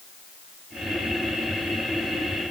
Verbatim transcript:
(no speech)